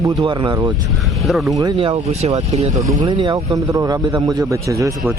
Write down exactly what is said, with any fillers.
બુધવારના રોજ મિત્રો ડુંગળીની આવક વિશે વાત કરીએ તો ડુંગળીની આવક તો મિત્રો રાબેતા મુજબ જ છે, જોઈ શકો છો